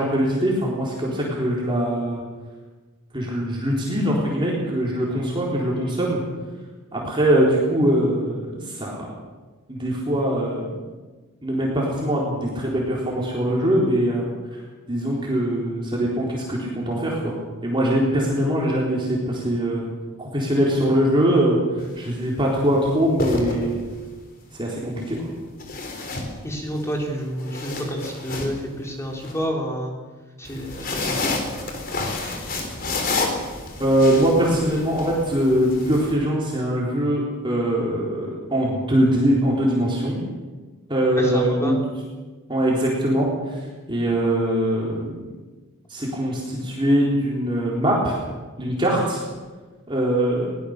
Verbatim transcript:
un peu les idées, enfin, moi, c'est comme ça que je la que je je l'utilise entre guillemets, que je le conçois, que je le consomme. Après, heu, du coup, heu, ça des fois, heu, ne mène pas forcément à des très belles performances sur le jeu, mais heu, disons que ça dépend qu'est-ce que tu comptes en faire, quoi. Et moi, j'ai personnellement, j'ai jamais essayé de passer, heu, professionnel sur le jeu, heu, je sais pas toi trop, mais c'est assez compliqué, quoi. Et sinon toi tu joues tu joues quoi comme type de jeu? Tu es plus un support, un c'est Heu, moi personnellement, en fait, heu, League of Legends, c'est un jeu, heu, en deux D, en deux dimensions. Ouais, c'est un Heu, MOBA. où t ouais, exactement et heu, c'est constitué d'une map, d'une carte, heu